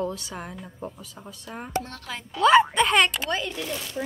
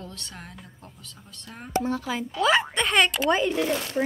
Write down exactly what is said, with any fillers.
Nag-focus ako sa mga client. What the heck? Why did it